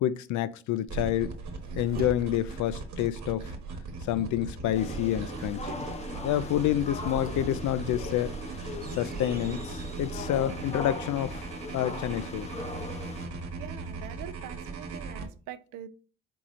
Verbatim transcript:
quick snacks to the child enjoying their first taste of something spicy and crunchy. Yeah, food in this market is not just a sustenance; it's a introduction of uh, Chennai food. Yeah, another fascinating aspect is